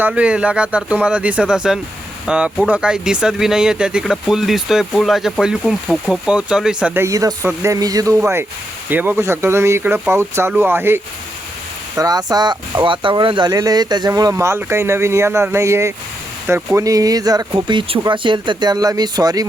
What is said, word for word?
चालू आहे लगातार, तुम्हाला दिसत असेल. पुढं काही दिसत बी नाही आहे. त्या तिकडं पूल दिसतोय, पुलाच्या पलीकडून खूप पाऊस चालू आहे सध्या. इथं सध्या मी जिथं उभा आहे हे बघू शकतो तुम्ही, इकडं पाऊस चालू आहे. तर असा वातावरण झालेलं आहे, त्याच्यामुळं माल काही नवीन येणार नाही आहे. तर कोणीही जर खूप इच्छुक असेल तर त्यांना मी सॉरी